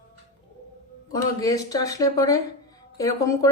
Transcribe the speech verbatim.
কোনো গেস্ট আসলে পরে এরকম করে